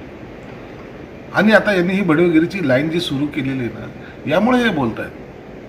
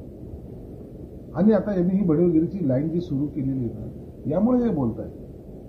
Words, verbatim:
आणि आता यांनी ही बडवेगिरीची लाईन जी सुरू केलेली आहे ना, यामुळे हे बोलत आहेत.